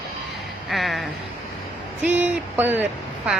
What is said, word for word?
ที่เปิดฝา